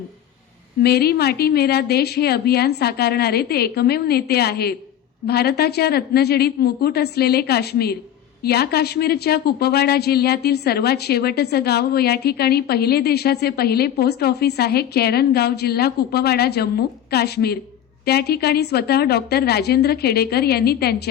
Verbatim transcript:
मेरी माटी मेरा देश हे अभियान साकारणारे ते एकमेव नेते आहेत. भारताच्या रत्नजडीत मुकुट असलेले काश्मीर. या काश्मीरच्या कुपवाडा जिल्ह्यातील सर्वात शेवटचं गाव व या ठिकाणी पहिले देशाचे पहिले पोस्ट ऑफिस आहे. कैरन गाव, जिल्हा कुपवाडा, जम्मू काश्मीर. त्या ठिकाणी स्वतः डॉक्टर राजेंद्र खेडेकर यांनी त्यांच्या